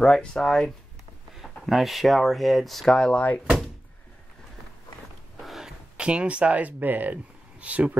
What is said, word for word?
Right side, nice shower head, skylight. King size bed. Super